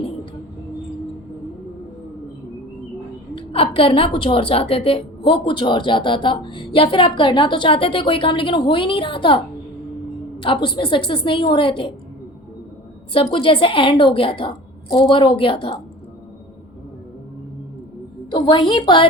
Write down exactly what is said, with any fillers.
आप करना कुछ और चाहते थे, हो कुछ और जाता था, या फिर आप करना तो चाहते थे कोई काम लेकिन हो ही नहीं रहा था, आप उसमें सक्सेस नहीं हो रहे थे, सब कुछ जैसे एंड हो गया था, ओवर हो गया था। तो वहीं पर